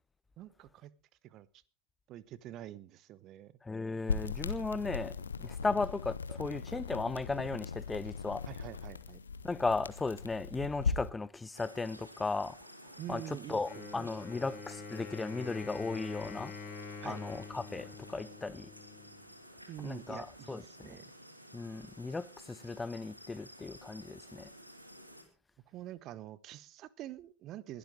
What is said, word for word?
なんか帰ってきてからちょっと行けてないんですよね。へえ、自分はね、スタバとかそういうチェーン店はあんま行かないようにしてて、実は。はいはいはいはい。なんかそうですね、家の近くの喫茶店とか、まあ、ちょっとあのリラックスできるような緑が多いような、あのカフェとか行ったり、なんかそうですね、うん、リラックスするために行ってるっていう感じですね。僕もなんかあの喫茶店なんていうんですか